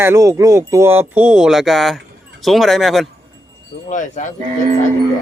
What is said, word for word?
แม่ลูกลูกตัวผู้แล้วก็สูงเท่าไรแม่เพิ่นสูงร้อยสามสิบเจ็ดสามสิบแปด